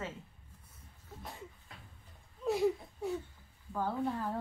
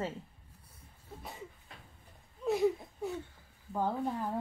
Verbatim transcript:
బాగున్నా